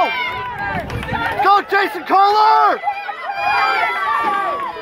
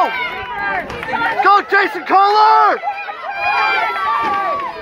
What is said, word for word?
Go, Jason Kohler!